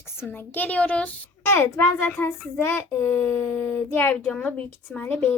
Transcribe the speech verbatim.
kısmına geliyoruz. Evet, ben zaten size e, diğer videomda büyük ihtimalle belirtmiştim.